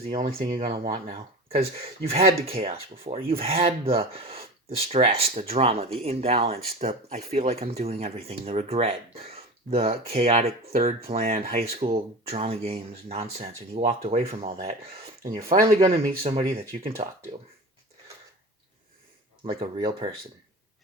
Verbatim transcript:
the only thing you're going to want now. Because you've had the chaos before. You've had the the stress, the drama, the imbalance, the I feel like I'm doing everything, the regret, the chaotic third plan high school drama games nonsense. And you walked away from all that. And you're finally going to meet somebody that you can talk to. Like a real person.